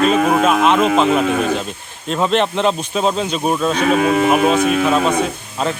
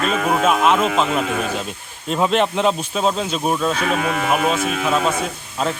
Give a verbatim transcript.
গেলে গরুটা আরও পাগলাটে হয়ে যাবে। এভাবে আপনারা বুঝতে পারবেন যে গরুটার আসলে মন ভালো আছে কি খারাপ আছে। আরেকটা